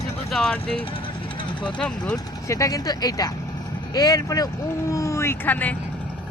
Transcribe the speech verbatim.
যাওয়ার যে প্রথম রুট সেটা কিন্তু এইটা, এরপরে ওইখানে